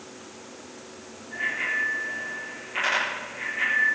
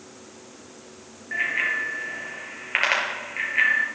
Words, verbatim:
(no speech)